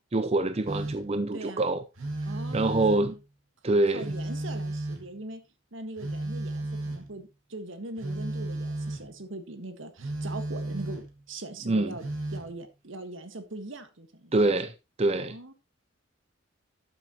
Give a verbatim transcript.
有火的地方就温度对呀，就高。然哦，所后以靠对。颜色来识别，因为那那个人的颜色可能会就人的那个温度的颜色显示会比那个着火的那个显示的要嗯。要颜要颜色不一样，就等于说是。对，对。哦。